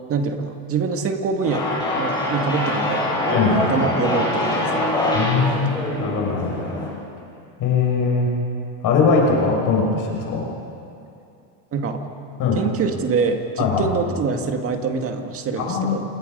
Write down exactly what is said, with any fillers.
なんていうのかな、自分の専攻分野にかぶってるので、頑張ってやろうって感じですね。えー、アルバイトはどんなことしてるんですか？なんか、うん、研究室で実験のお手伝いするバイトみたいなのをしてるんですけど、